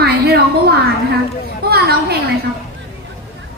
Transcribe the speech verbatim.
ให้ร้องเมื่อวานนะคะเมื่อวานร้องเพลงอะไรครับ